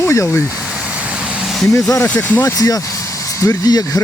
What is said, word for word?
Пояли. І ми зараз як нація тверді, як греки.